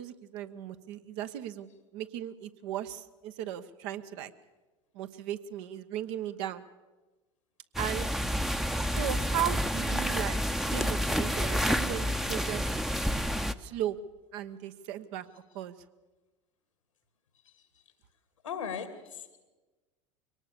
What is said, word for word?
music is not even motiv- it's as if it's making it worse instead of trying to like motivate me. It's bringing me down. And so how to like keep progress slow and the setback occurs. All right.